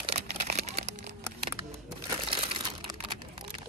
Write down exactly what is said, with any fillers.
(no speech)